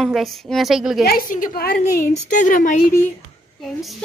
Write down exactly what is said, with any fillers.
guys இவன் சைக்கிளுக்கு guys இங்க பாருங்க இன்ஸ்டாகிராம் ஐடி